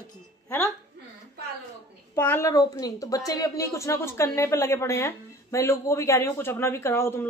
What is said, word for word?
की है ना, पार्लर ओपनिंग पार्लर ओपनिंग तो बच्चे भी अपनी कुछ ना कुछ करने पे लगे पड़े हैं। मैं लोगों को भी कह रही हूँ कुछ अपना भी कराओ तुम।